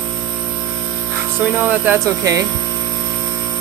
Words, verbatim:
So we know that that's okay.